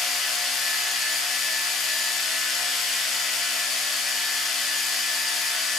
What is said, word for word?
(no speech)